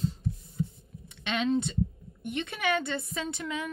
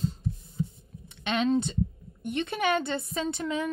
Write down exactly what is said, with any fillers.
And you can add a sentiment